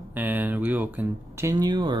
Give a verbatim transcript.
and we will continue or